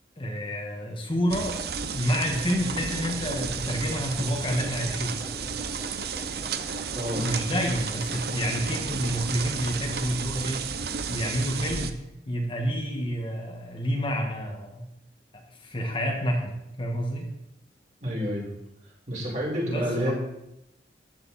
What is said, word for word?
آه، صوره مع الفيلم بحيث ان انت تترجمها في الواقع اللي انت عايز فيه. مش دايما بس يعني في المخرجين بيحبوا يقولوا ايه، يعملوا فيلم يبقى ليه آه، ليه معنى في حياتنا احنا، فاهم قصدي؟ ايوه ايوه، بس الحاجات دي بتبقى بس اللي هي